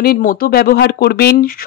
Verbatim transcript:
মতো ব্যবহার করবেন।